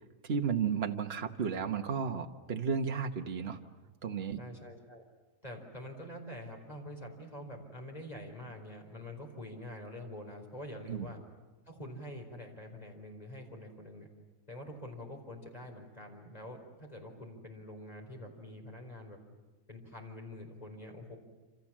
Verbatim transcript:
ที่มัน มันบังคับอยู่แล้ว มันก็เป็นเรื่องยากอยู่ดีเนาะ ตรงนี้ อา ใช่ ๆ แต่ แต่มันก็แล้วแต่ครับ บางบริษัทที่เขาแบบ อา ไม่ได้ใหญ่มาก เงี้ย มัน มันก็คุยง่ายเนาะเรื่องโบนัส เพราะว่าอย่าอลืืมว่า ม ถ้าคุณให้แผนกใดแผนกหนึ่ง หรือให้คนใดคนหนึ่งเนี่ย แสดงว่าทุกคนเขาก็ควรจะได้เหมือนกัน แล้วถ้าเกิดว่าคุณเป็นโรงงานที่แบบมีพนักงานแบบเป็น พัน เป็น หมื่น คน เงี้ย โอ้โฮ